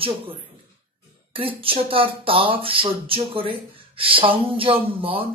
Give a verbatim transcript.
করে, কৃচ্ছতার তাপ সহ্য করে সংযম মন